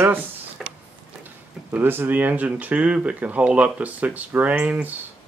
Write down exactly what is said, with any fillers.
this. So this is the engine tube. It can hold up to six grains.